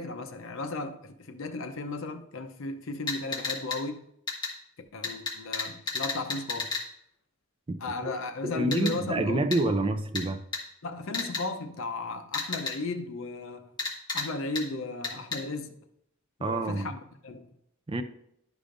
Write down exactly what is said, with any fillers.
مثلا، يعني مثلا في بدايه الألفين مثلا كان في في فيلم تاني بحبه قوي، كان اللي هو بتاع فيلم ثقافي. انا مثلا الفيلم ده مين ده، مثلا اجنبي لو ولا مصري ده؟ لا فيلم ثقافي بتاع احمد عيد واحمد عيد واحمد رزق وفتحي اه. عبد الوهاب.